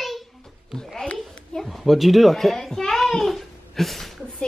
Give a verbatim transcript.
You ready? Yeah. What'd you do? Okay. Okay. Let's see.